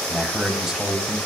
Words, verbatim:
And I heard his whole thing.